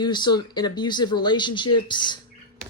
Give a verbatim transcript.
abusive in abusive relationships.